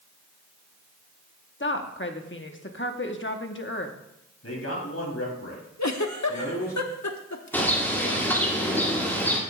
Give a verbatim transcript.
Stop, cried the phoenix. The carpet is dropping to earth. They got one rep right. The other was...